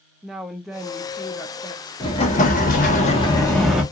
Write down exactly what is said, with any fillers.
Now and then you hear that